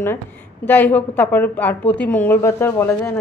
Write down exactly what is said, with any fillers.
নয়। যাই হোক, তারপর আর প্রতি মঙ্গলবার তো আর বলা যায় না